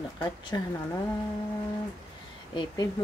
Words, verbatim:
Nakatsa na no. Ipin